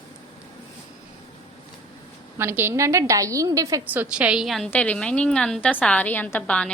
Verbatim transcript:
మనకి ఏంటంటే dyeing defects వచ్చాయి అంతే, రిమైనింగ్ అంతా సారీ అంతా బాగానే